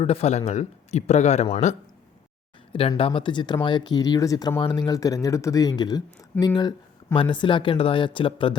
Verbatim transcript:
യുടെ ഫലങ്ങൾ ഇപ്രകാരമാണ്. രണ്ടാമത്തെ ചിത്രമായ കീരിയുടെ ചിത്രമാണ് നിങ്ങൾ തിരഞ്ഞെടുത്തത് എങ്കിൽ നിങ്ങൾ മനസ്സിലാക്കേണ്ടതായ ചില പ്രധാന